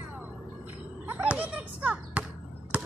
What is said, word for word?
Apa lagi tricks ko?